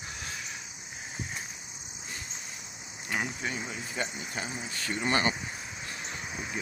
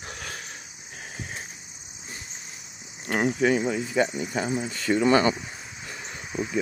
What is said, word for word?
If anybody's got any comments, shoot them out. We'll get